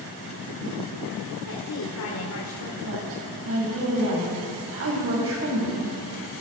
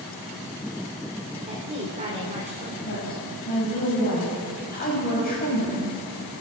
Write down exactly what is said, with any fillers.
My little wife, how you are trembling!